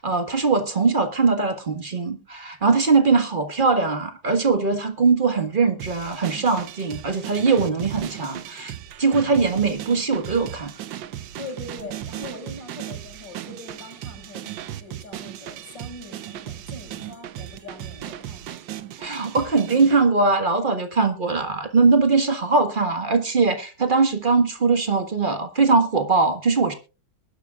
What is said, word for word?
呃，她是我从小看到大的童星，然后她现在变得好漂亮啊，而且我觉得她工作很认真啊，很上进，而且她的业务能力很强，几乎她演的每一部戏我都有看。对对对，然后我印象特别深刻，我最近刚看过一部叫那个《香蜜沉沉罂花》，我不知道你有没有看过。我肯定看过啊，老早就看过了。那那部电视好好看啊，而且它当时刚出的时候真的非常火爆，就是我